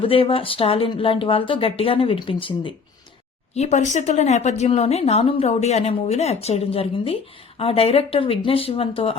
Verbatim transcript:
ప్రభుదేవ, స్టాలిన్ లాంటి వాళ్ళతో గట్టిగానే వినిపించింది. ఈ పరిస్థితుల నేపథ్యంలోనే నానుం రౌడీ అనే మూవీలో యాక్ట్ చేయడం జరిగింది. ఆ డైరెక్టర్ విఘ్నేష్ శివన్తో